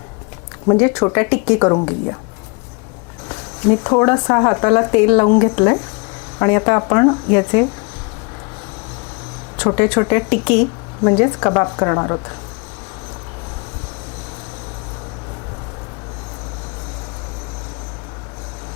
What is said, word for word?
म्हणजे छोट्या टिक्की करून घेऊया. मी थोडासा हाताला तेल लावून घेतलं आहे आणि आता आपण याचे छोटे छोटे टिक्की म्हणजेच कबाब करणार आहोत.